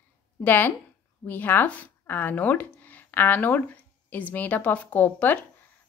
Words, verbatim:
Then we have anode. Anode is made up of copper